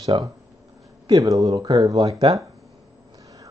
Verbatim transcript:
So give it a little curve like that.